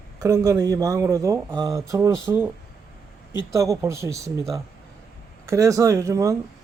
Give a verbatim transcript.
그런 거는 이 망으로도 아, 들어올 수 있다고 볼 수 있습니다. 그래서 요즘은